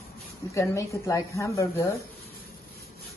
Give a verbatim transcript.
You can make it like hamburger.